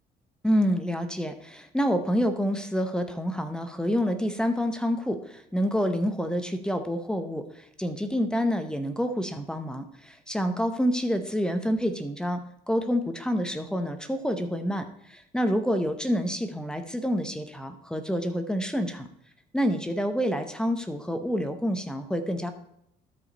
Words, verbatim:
嗯，了解。那我朋友公司和同行呢合用了第三方仓库，能够灵活的去调拨货物，紧急订单呢也能够互相帮忙。像高峰期的资源分配紧张、沟通不畅的时候呢，出货就会慢。那如果有智能系统来自动的协调，合作就会更顺畅。那你觉得未来仓储和物流共享会更加